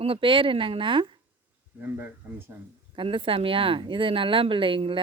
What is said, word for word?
உங்கள் பேர் என்னங்கண்ணா? என் பேர் கந்தசாமி. கந்தசாமியா? இது நல்லாம்பிள்ளைங்களா?